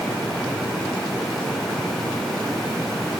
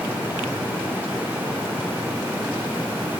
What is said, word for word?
(no speech)